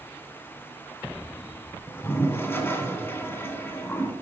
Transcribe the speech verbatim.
(no speech)